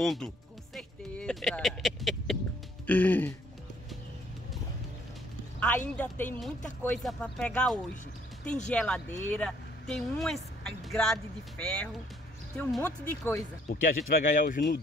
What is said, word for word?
mundo. Com certeza. Ainda tem muita coisa para pegar hoje. Tem geladeira, tem umas grade de ferro, tem um monte de coisa. O que a gente vai ganhar hoje no